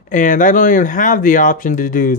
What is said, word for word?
and I don't even have the option to do